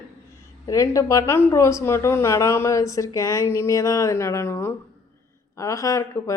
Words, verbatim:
ரெண்டு button rose மட்டும் நடாமல் வச்சுருக்கேன். இனிமேல் தான் அது நடணும். அழகாக இருக்குது.